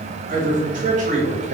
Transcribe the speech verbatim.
either treachery or